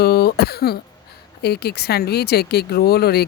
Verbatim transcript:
तो एक एक सैंडविच, एक एक रोल और एक